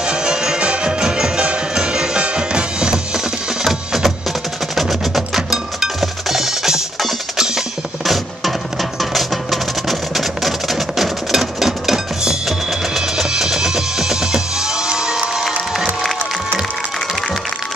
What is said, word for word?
(no speech)